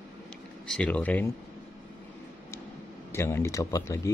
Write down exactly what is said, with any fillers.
siloren, jangan dicopot lagi.